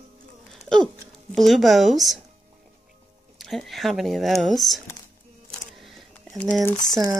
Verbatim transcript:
Ooh, blue bows. I didn't have any of those. And then some